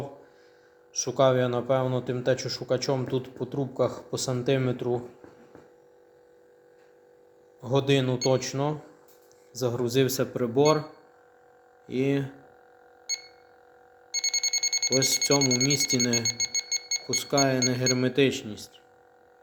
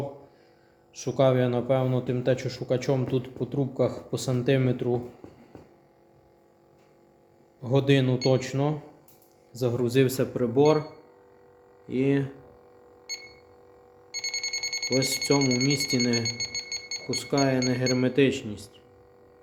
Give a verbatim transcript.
Шукав я, напевно, тим течошукачом тут по трубках по сантиметру годину точно. Загрузився прибор і ось в цьому місці не пускає негерметичність.